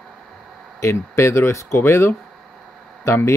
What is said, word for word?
en Pedro Escobedo, también